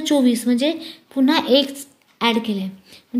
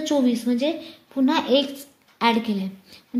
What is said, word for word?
चोवीस म्हणजे पुन्हा एक ॲड केलं आहे.